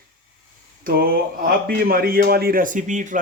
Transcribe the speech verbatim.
तो आप भी हमारी ये वाली रेसिपी ट्राई